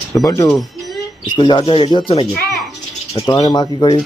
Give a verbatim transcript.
तो बंटू स्कूल যাওয়ার জন্য রেডি হচ্ছে নাকি? তোমাদের মা কি করে